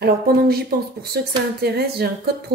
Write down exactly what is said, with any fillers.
Alors, pendant que j'y pense, pour ceux que ça intéresse, j'ai un code promo